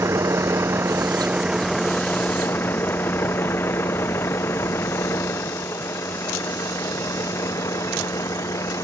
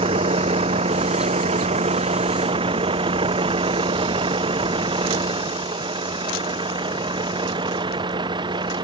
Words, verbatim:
(no speech)